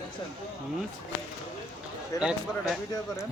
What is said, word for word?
হুম